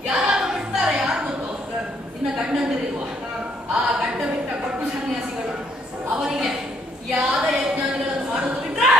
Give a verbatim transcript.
ಯಾರಾದ್ರೂ ಬಿಡ್ತಾರೆ? ಯಾರು ಗೊತ್ತು? ಇನ್ನ ಗಂಡಂದಿರಿಲ್ವಾ? ಆ ಗಂಡ ಬಿಟ್ಟ ಪಟ್ಟು ಸನ್ಯಾಸಿಗಳು ಅವರಿಗೆ ಯಾರ ಯಜ್ಞಾನಿಗಳನ್ನು ಮಾಡುವುದು ಬಿಟ್ರೆ